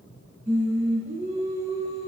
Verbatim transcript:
(no speech)